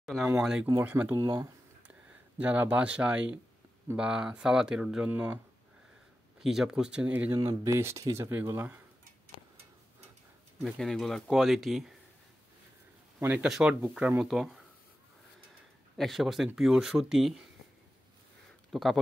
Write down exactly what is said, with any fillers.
আসসালামু আলাইকুম রহমতুল্লাহ। যারা বাসায় বা সালাতের জন্য হিজাব খুঁজছেন, এর জন্য বেস্ট হিজাব এগুলা। দেখেন এগুলা কোয়ালিটি অনেকটা শর্ট বুকটার মতো, একশো পার্সেন্ট পিওর সুতি। তো কাপড়